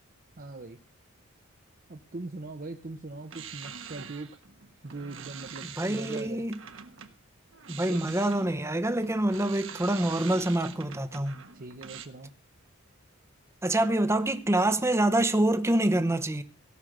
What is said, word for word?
हाँ भाई। अब तुम सुनाओ भाई, तुम सुनाओ कुछ मस्त सा जोक जो एकदम मतलब मजा दे। भाई भाई मज़ा तो नहीं आएगा, लेकिन मतलब एक थोड़ा नॉर्मल सा मैं आपको बताता हूँ। ठीक है भाई सुनाओ। अच्छा आप ये बताओ कि क्लास में ज़्यादा शोर क्यों नहीं करना चाहिए।